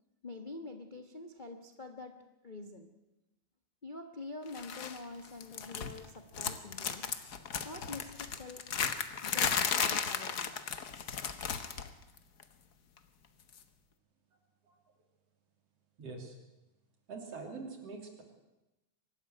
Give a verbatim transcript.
Maybe meditations helps for that reason. Your clear mental noise and the clear subtle signals, not mystical, just awareness. Yes. And silence makes